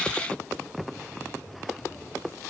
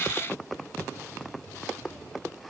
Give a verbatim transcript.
(no speech)